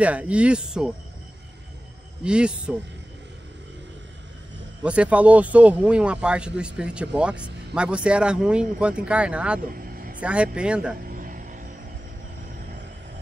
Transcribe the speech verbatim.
Isso. Isso. Você falou, eu sou ruim em uma parte do Spirit Box, mas você era ruim enquanto encarnado. Se arrependa.